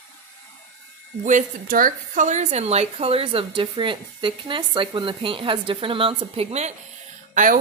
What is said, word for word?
With dark colors and light colors of different thickness, like when the paint has different amounts of pigment, I always